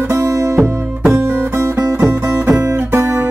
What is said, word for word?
(no speech)